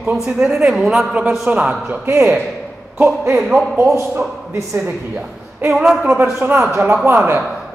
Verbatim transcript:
considereremo un altro personaggio che è, è l'opposto di Sedechia. È un altro personaggio alla quale